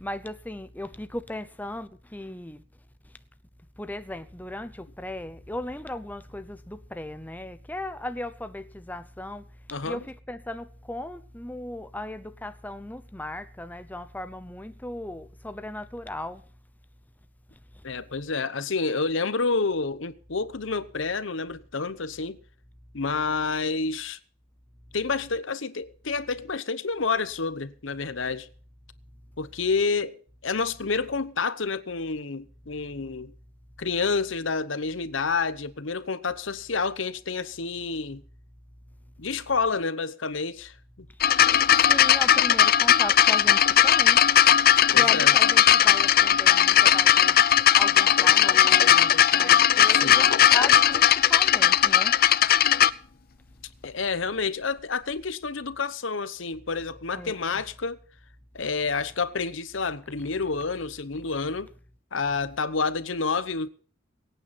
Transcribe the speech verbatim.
Mas assim, eu fico pensando que, por exemplo, durante o pré, eu lembro algumas coisas do pré, né? Que é ali a alfabetização, e eu Aham. fico pensando como a educação nos marca, né? De uma forma muito sobrenatural. É, pois é. Assim, eu lembro um pouco do meu pré, não lembro tanto assim, mas tem bastante, assim, tem, tem até que bastante memória sobre, na verdade. Porque é nosso primeiro contato, né, com, com crianças da, da mesma idade, é o primeiro contato social que a gente tem, assim, de escola, né, basicamente. Sim, é o primeiro contato que a gente tem. E Pois aí que a é, gente vai aprendendo muitas das vezes alguns valores, né? Pela sim. idade principalmente, né? É, é, realmente, até, até em questão de educação, assim, por exemplo, É. matemática, é, acho que eu aprendi, sei lá, no primeiro ano, segundo ano, a tabuada de nove